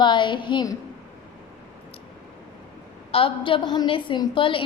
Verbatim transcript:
by him। अब जब हमने सिंपल